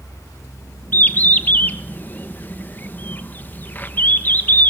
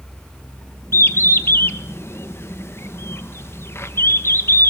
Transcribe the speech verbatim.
(no speech)